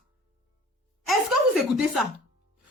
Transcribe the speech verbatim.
Est-ce que vous écoutez ça?